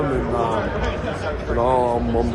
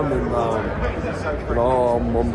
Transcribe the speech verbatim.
And um, you know, I'm, I'm